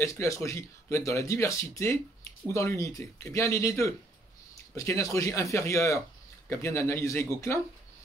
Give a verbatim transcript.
Est-ce que l'astrologie doit être dans la diversité ou dans l'unité? Eh bien, elle est les deux. Parce qu'il y a une astrologie inférieure qu'a bien analysé Gauquelin,